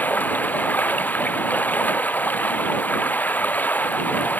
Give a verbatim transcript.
(no speech)